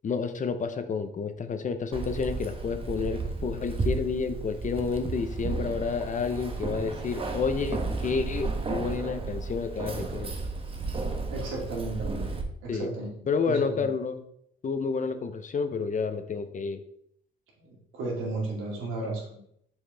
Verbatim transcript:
No, eso no pasa con con estas canciones. Estas son canciones que las puedes poner cualquier día, en cualquier momento, y siempre habrá alguien que va a decir: "Oye, qué buena canción acabas de poner". Exactamente, Sí. exactamente. Pero bueno, Eso, Carlos, estuvo muy buena la conversación, pero ya me tengo que ir. cuídate mucho, entonces un abrazo.